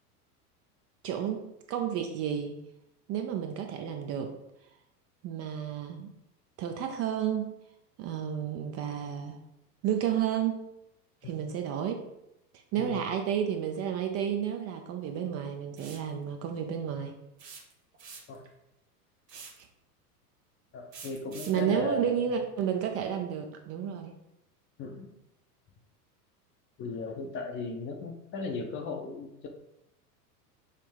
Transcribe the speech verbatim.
Chỗ công việc gì nếu mà mình có thể làm được mà thử thách hơn uh, và lương cao hơn thì mình sẽ đổi. Nếu là i tê thì mình sẽ làm i tê, nếu là công việc bên ngoài mình sẽ làm công việc bên ngoài. Thì cũng mà nếu là... đương nhiên là mình có thể làm được, đúng rồi. Ừ. Bây giờ hiện tại thì nó cũng khá là nhiều cơ hội cho